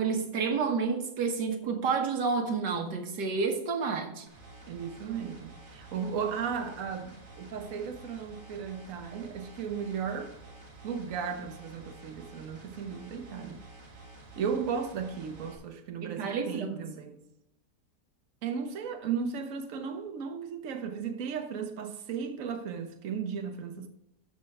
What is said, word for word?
extremamente específico e pode usar outro, não, tem que ser esse tomate. Isso mesmo. O, o, a, a, o passeio gastronômico pela Itália, acho que o melhor lugar para você fazer o passeio gastronômico é sem dúvida a Itália. Eu gosto daqui, eu gosto, acho que no Brasil Itália tem também. É, não sei, eu não sei a França, que eu não, não visitei a França. Visitei a França, passei pela França, fiquei um dia na França